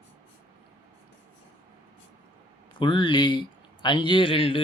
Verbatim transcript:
புள்ளி அஞ்சு ரெண்டு